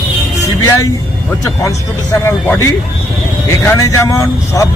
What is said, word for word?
CBI হচ্ছে constitutional body, এখানে যেমন সব